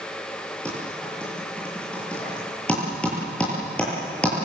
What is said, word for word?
(no speech)